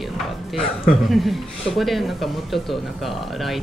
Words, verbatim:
いうのがあってそこでなんかもうちょっとなんかライ